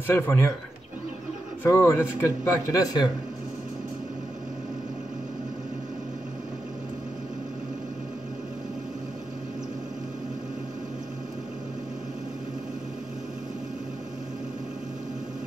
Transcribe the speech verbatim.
cell phone here. So let's get back to this here.